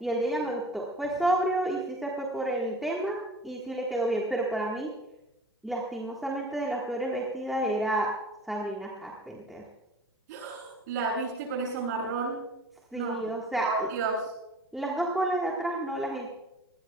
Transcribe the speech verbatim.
Y el de ella me gustó. Fue sobrio y sí se fue por el tema y sí le quedó bien. Pero para mí, lastimosamente, de las peores vestidas era Sabrina Carpenter. ¿La viste con eso marrón? Sí, no. O sea, Dios. Las dos colas de atrás no las